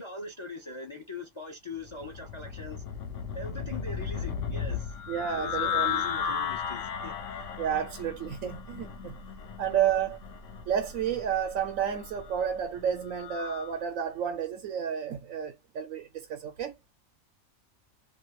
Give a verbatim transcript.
all the stories, uh, negatives, positives, how much of collections, everything they release it. Yes, Yeah, there so is one. releasing the film industries. Yeah, absolutely. And uh, let's see. Uh, sometimes uh, product advertisement. Uh, what are the advantages? Uh, uh, that we discuss. Okay.